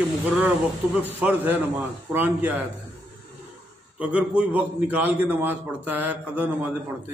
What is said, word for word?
मुकर्रर वक्तों पे फ़र्ज है नमाज, कुरान की आयत है। तो अगर कोई वक्त निकाल के नमाज पढ़ता है, कदा नमाजें पढ़ते हैं